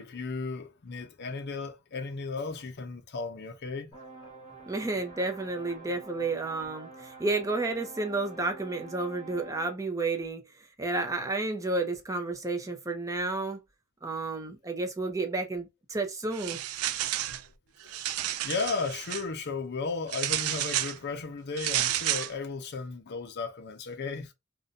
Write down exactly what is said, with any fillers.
If you need any anything else, you can tell me, okay? Man, definitely, definitely. Um, yeah, go ahead and send those documents over, dude. I'll be waiting. And I, I enjoyed this conversation for now. Um, I guess we'll get back in touch soon. Yeah, sure. So, well, I hope you have a good rest of your day, and sure, I will send those documents, okay?